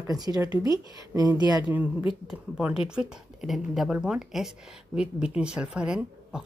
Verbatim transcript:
considered to be uh, they are with bonded with then double bond as with between sulfur and oxygen.